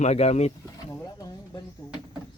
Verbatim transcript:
magamit. Wala lang ganito.